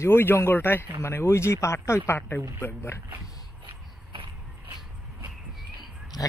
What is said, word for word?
যে ওই জঙ্গলটায় মানে ওই যে পাহাড়টা ওই পাহাড়টায় উঠবো একবার।